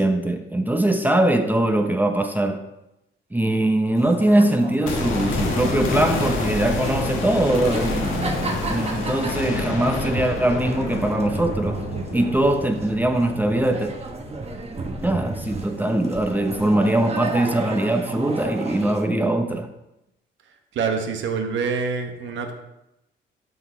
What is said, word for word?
Entonces sabe todo lo que va a pasar. Y no tiene sentido su, su propio plan porque ya conoce todo. Entonces jamás sería lo mismo que para nosotros. Y todos tendríamos nuestra vida determinada. Sí, total, formaríamos parte de esa realidad absoluta y, y no habría otra. Claro, sí, se vuelve una